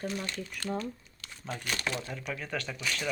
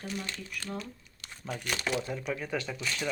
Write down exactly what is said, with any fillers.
Tę magiczną. Magii Water, pewnie też taką średnią.